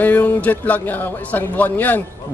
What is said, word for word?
Yung jet lag niya, isang buwan yan.